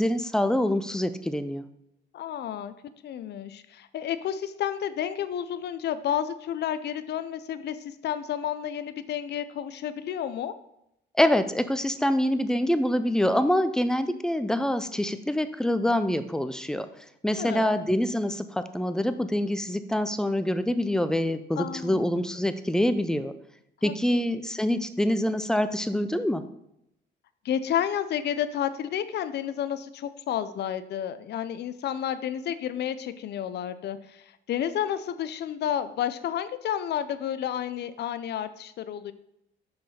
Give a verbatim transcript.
Lerin sağlığı olumsuz etkileniyor. A! Kötüymüş. E, ekosistemde denge bozulunca bazı türler geri dönmese bile sistem zamanla yeni bir dengeye kavuşabiliyor mu? Evet, ekosistem yeni bir denge bulabiliyor ama genellikle daha az çeşitli ve kırılgan bir yapı oluşuyor. Hıı. Mesela deniz anası patlamaları bu dengesizlikten sonra görülebiliyor ve balıkçılığı A! olumsuz etkileyebiliyor. Peki Tabii. sen hiç deniz anası artışı duydun mu? Geçen yaz Ege'de tatildeyken deniz anası çok fazlaydı. Yani insanlar denize girmeye çekiniyorlardı. Deniz anası dışında başka hangi canlılarda böyle aynı ani artışlar oluyor?